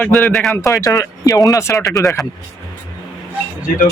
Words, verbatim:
দেখান তো, এটার ইয়া অন্য সেলারটা একটু দেখান। যেটা